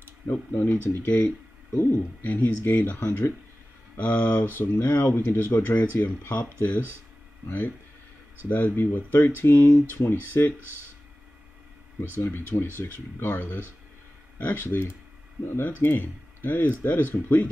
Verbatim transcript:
Nope, no need to negate. Ooh, and he's gained one hundred. Uh, so now we can just go Dragontear and pop this, right? So that would be what, thirteen, twenty-six. Well, it's going to be twenty-six regardless. Actually, no, that's game. That is that is complete.